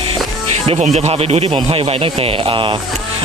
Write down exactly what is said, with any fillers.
เดี๋ยวผมจะพาไปดูที่ผมให้ไว้ตั้งแต่อ่า